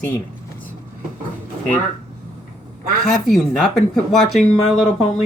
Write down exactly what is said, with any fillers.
seen it. it have you not been watching My Little Pony?